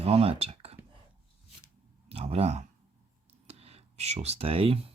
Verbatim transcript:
dzwoneczek. Dobra. W szóstej